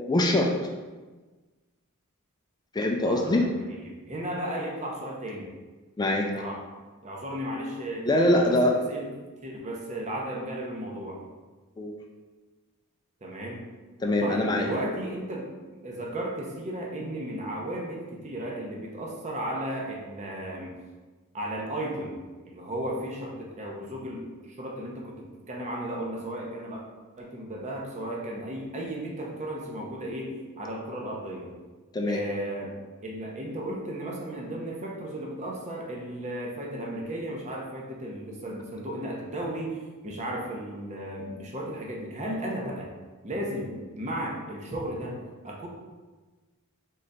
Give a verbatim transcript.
مش شرط. فهمت قصدي؟ هنا بقى يطلع سؤال تاني. معاك. اه اعذرني معلش، لا لا لا ده اسئله كتير بس بعدم جانب الموضوع. تمام. تمام انا طيب معاك. دلوقتي انت ذكرت سيره ان من عوامل كتيره اللي بتاثر على ال على الايتم اللي هو فيه شرط او زوج الشرط اللي انت كنت بتتكلم عنه ده، قلنا سواء كان الايتم ده ذهب سواء كان اي اي ميتال كرنسي موجوده ايه على الكره الارضيه. تمام. آه اللي انت قلت ان مثلا من ضمن الفاكتورز اللي بتاثر الفائده الامريكيه، مش عارف فائده الصندوق النقد الدولي، مش عارف شويه الحاجات دي. هل انا بقى لازم مع الشغل ده اكون